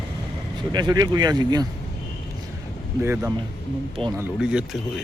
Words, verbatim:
ਛੋਟੀਆਂ ਛੋਟੀਆਂ ਕੁੜੀਆਂ ਸੀਗੀਆਂ, ਦੇਖਦਾ ਮੈਂ ਪਾਉਣਾ ਲੋਹੜੀ ਜੇ ਇੱਥੇ ਹੋਏ।